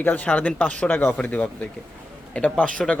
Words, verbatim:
কাল সারাদিন পাঁচশো টাকা অফার দেবো আপনাদেরকে। এটা পাঁচশো টাকা